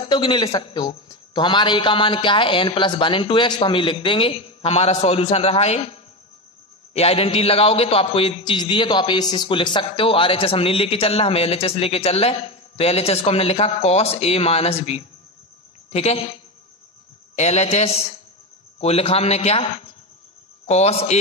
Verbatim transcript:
सकते हो कि नहीं लिख सकते हो। तो हमारा ए का मान क्या है, N plus one into x, तो हम ये लिख देंगे, हमारा सॉल्यूशन रहा है। ये आइडेंटिटी लगाओगे तो आपको ये चीज दी है, तो आप इस चीज को लिख सकते हो। आर एच एस हम नहीं लेके चल रहा, हम एल एच एस लेके चल रहे हैं, तो एल एच एस को हमने लिखा कॉस ए माइनस बी, ठीक है। एल एच एस को लिखा हमने क्या, कॉस ए